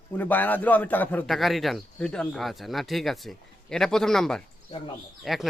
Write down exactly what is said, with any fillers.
উনি বায়না দিলেও আমি টাকা ফেরত টাকা রিটার্ন রিটার্ন আচ্ছা না ঠিক আছে এটা প্রথম নাম্বার এক নাম্বার এক